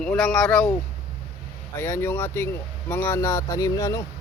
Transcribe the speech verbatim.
Unang araw, ayan yung ating mga natanim na, no?